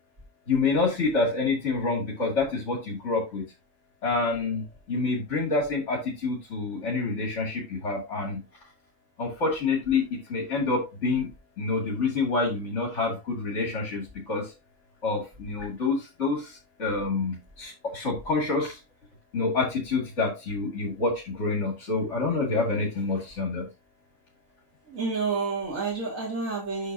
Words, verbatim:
You may not see it as anything wrong because that is what you grew up with. And you may bring that same attitude to any relationship you have. And unfortunately, it may end up being, you know, the reason why you may not have good relationships because of, you know, those those um s- subconscious, you know, attitudes that you you watched growing up. So I don't know if you have anything more to say on that. No, I don't. I don't have any